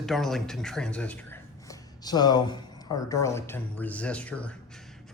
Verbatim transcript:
Darlington transistor. So, our Darlington resistor.